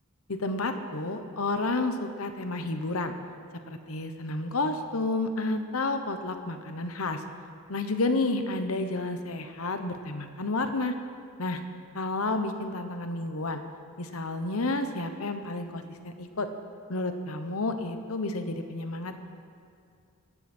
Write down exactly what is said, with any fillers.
Di tempatku, orang suka tema hiburan seperti senam kostum atau potluck makanan khas. Pernah juga nih ada jalan sehat bertemakan warna. Nah, kalau bikin tantangan mingguan, misalnya siapa yang paling konsisten ikut, menurut kamu itu bisa jadi penyemangat.